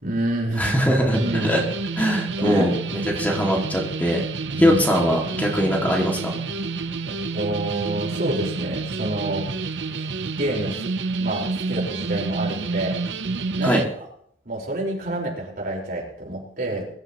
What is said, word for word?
うーん。もうめちゃくちゃハマっちゃって、ひろとさんは逆になんかありますか？と、そうですね、その、ゲームす、まあ、好きだった時代もあるので、なんかはい。もうそれに絡めて働いちゃえと思って、